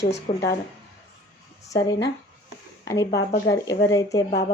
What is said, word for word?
చూసుకుంటాను, సరేనా అని బాబా గారు ఎవరైతే బాబా